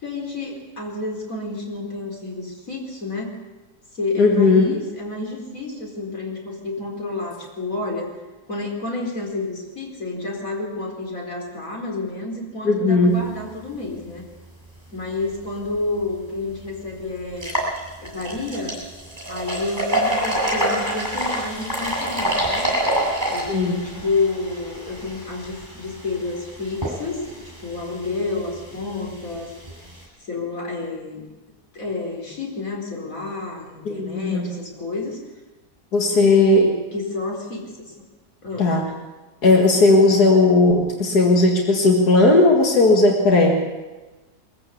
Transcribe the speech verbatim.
Porque a gente, às vezes, quando a gente não tem um serviço fixo, né? Se é, uhum. mais, é mais difícil, assim, pra gente conseguir controlar. Tipo, olha, quando a, gente, quando a gente tem um serviço fixo, a gente já sabe o quanto que a gente vai gastar, mais ou menos, e quanto uhum. que dá pra guardar todo mês, né? Mas quando o que a gente recebe é, é varia, aí eu não tenho tipo, eu tenho as despesas fixas, tipo aluguel, as contas, celular, é, é, chip, né? Celular, internet, essas coisas. Você. Que são as fixas. Tá. É, você usa o. Você usa tipo assim, plano ou você usa pré?